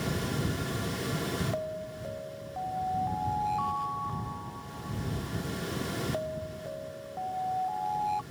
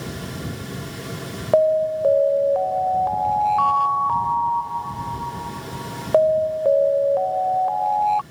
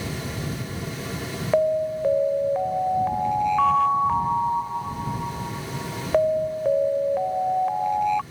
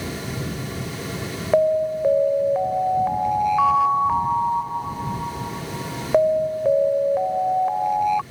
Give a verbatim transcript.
(no speech)